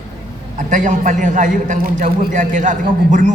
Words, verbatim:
Ada yang paling kaya tanggungjawab di akhirat dengan gubernur.